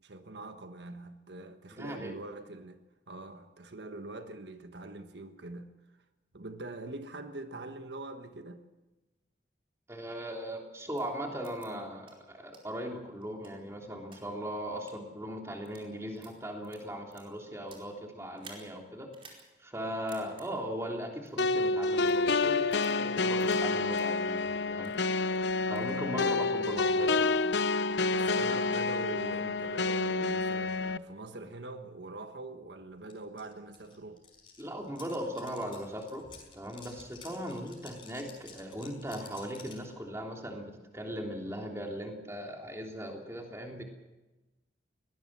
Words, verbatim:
مش هيكون عقبة يعني، حتى تخلق له لا، الوقت اللي اه تخلق له الوقت اللي تتعلم فيه وكده. طب انت ليك حد اتعلم لغة قبل كده؟ آه، بس هو عامة أنا قرايبي كلهم يعني مثلا ما شاء الله أصلا كلهم متعلمين إنجليزي حتى قبل ما يطلع مثلا روسيا أو دوت يطلع ألمانيا أو كده. فا آه هو اللي أكيد في روسيا بيتعلم لغة روسية، أكيد برضه بيتعلم لغة ألمانية، فاهم؟ فممكن برضه باخد بنصيحته يعني. بس انا بدأوا امتى؟ بدأوا مثلا في مصر هنا وراحوا، ولا بدأوا بعد ما سافروا؟ لا هم بدأوا بصراحة بعد ما سافروا تمام، بس طبعا وانت هناك آه، وانت حواليك الناس كلها مثلا بتتكلم اللهجة اللي انت عايزها وكده، فاهم؟